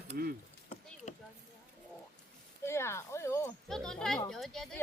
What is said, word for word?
Ừ. Ừ à, ôi dồi, cho tôi đây, chờ che